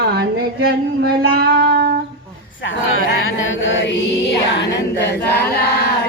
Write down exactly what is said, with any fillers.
जन्मला साऱ्या नगरी आनंद झाला.